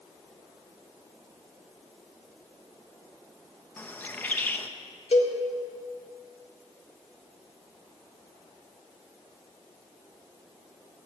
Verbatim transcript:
(no speech)